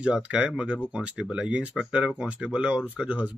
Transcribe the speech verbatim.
जात का है मगर वो कांस्टेबल है, ये इंस्पेक्टर है वो कांस्टेबल है और उसका जो हस्बैंड